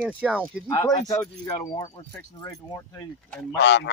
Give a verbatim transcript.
Shot. Could you please? I, I told you you got a warrant. We're fixing to read the warrant to you. And man,